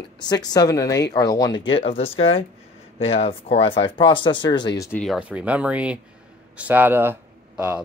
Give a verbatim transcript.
six, seven, and eight are the one to get of this guy. They have Core i five processors, they use D D R three memory, SATA, uh,